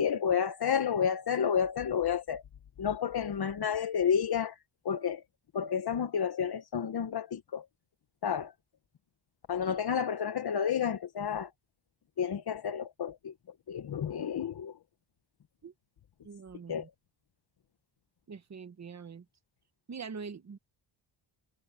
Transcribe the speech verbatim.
voy a hacerlo, voy a hacerlo, voy a hacerlo, voy a hacer. No porque más nadie te diga, porque, porque esas motivaciones son de un ratico, ¿sabes? Cuando no tengas a la persona que te lo diga, entonces ah, tienes que hacerlo por ti, por ti, por ti. No, no. Definitivamente. Mira, Noel,